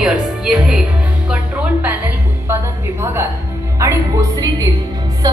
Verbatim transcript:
येथे control panel उत्पादन विभागात आणि भोसरीतील